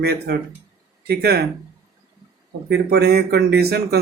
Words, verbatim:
Method, ठीक है। और फिर पढ़ेंगे कंडीशन